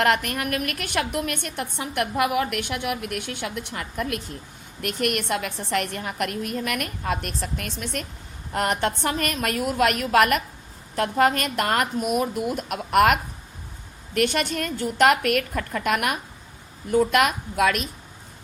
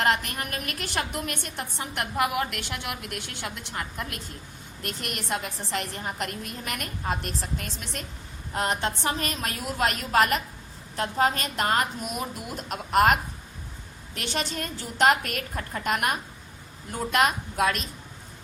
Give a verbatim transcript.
और आते हैं हम निम्नलिखित शब्दों में से तत्सम, तद्भव और देशज और विदेशी शब्द छांट कर लिखिए। देखिए ये सब एक्सरसाइज यहाँ करी हुई है मैंने, आप देख सकते हैं। इसमें से तत्सम है मयूर, वायु, बालक। तद्भव है दांत, मोर, दूध, आग। देशज है जूता, पेट, खटखटाना, लोटा, गाड़ी।